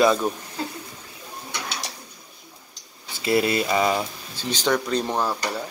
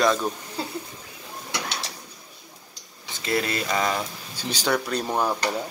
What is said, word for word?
Gago. Scary. Ah, uh, si Mister Primo nga pala.